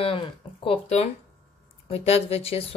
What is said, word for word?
coptă. Uitați-vă ce